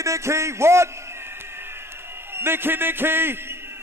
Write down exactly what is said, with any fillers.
Nikki, what? Nikki, Nikki.